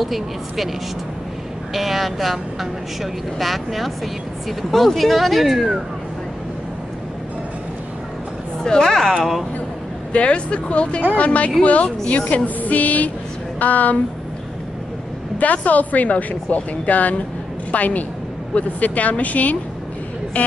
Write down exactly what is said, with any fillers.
Quilting is finished, and um, I'm going to show you the back now so you can see the quilting oh, on it. You. So, wow! There's the quilting Unusual. on my quilt. You can see um, that's all free motion quilting done by me with a sit-down machine.